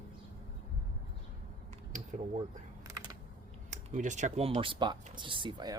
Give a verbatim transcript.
If it'll work. Let me just check one more spot. Let's just see if I have